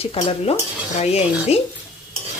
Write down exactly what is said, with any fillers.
కలర్లో ఫ్రై అయింది.